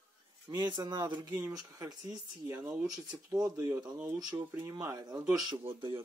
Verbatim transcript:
Имеется она другие немножко характеристики, оно лучше тепло отдает, оно лучше его принимает, оно дольше его отдает.